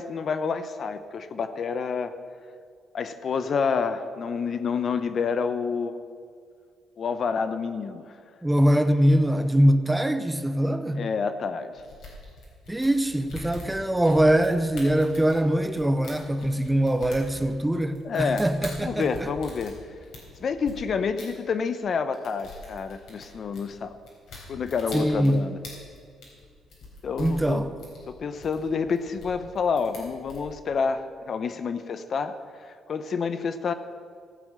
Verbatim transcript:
não vai rolar ensaio, porque eu acho que o batera, a esposa não, não, não libera o, o alvará do menino. O alvará do menino de uma tarde, você tá falando? É, à tarde. Ixi, pensava que era o alvará, de, era pior à noite o alvará, para conseguir um alvará de soltura. É, vamos ver, vamos ver. Se bem que antigamente a gente também ensaiava à tarde, cara, no, no sábado, quando era outra banda. Então, então, tô pensando, de repente, se vai falar, ó, vamos, vamos esperar alguém se manifestar. Quando se manifestar,